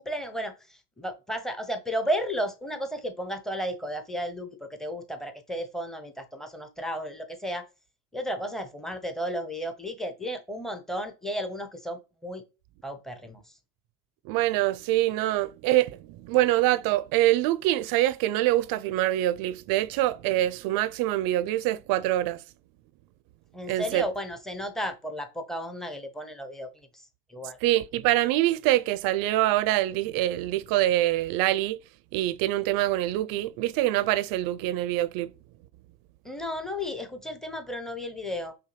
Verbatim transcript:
cumplen, bueno, pasa, o sea, pero verlos, una cosa es que pongas toda la discografía del Duki porque te gusta, para que esté de fondo mientras tomas unos tragos, lo que sea, y otra cosa es fumarte todos los videoclips, que tienen un montón, y hay algunos que son muy paupérrimos. Bueno, sí, no, eh, bueno, dato, el Duki, ¿sabías que no le gusta filmar videoclips? De hecho, eh, su máximo en videoclips es cuatro horas. ¿En, ¿En serio? Set. Bueno, se nota por la poca onda que le ponen los videoclips. Igual. Sí, y para mí, viste que salió ahora el, el disco de Lali y tiene un tema con el Duki. ¿Viste que no aparece el Duki en el videoclip? No, no vi, escuché el tema pero no vi el video.